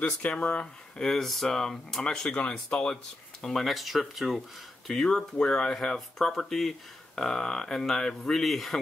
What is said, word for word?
This camera is, um, I'm actually going to install it on my next trip to, to Europe, where I have property, uh, and I really